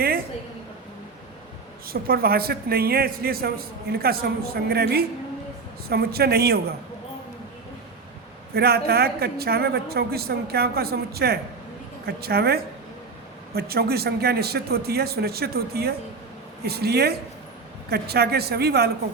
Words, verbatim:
सुपरिभाषित नहीं है, इसलिए सम, इनका सम, संग्रह भी समुच्चय नहीं होगा। फिर आता है कक्षा में बच्चों की संख्याओं का समुच्चय। कक्षा में बच्चों की संख्या निश्चित होती है, सुनिश्चित होती है, इसलिए कक्षा के सभी बालकों